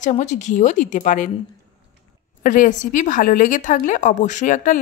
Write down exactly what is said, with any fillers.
চামচ ঘিও দিতে পারেন। রেসিপি ভালো লেগে থাকলে অবশ্যই একটা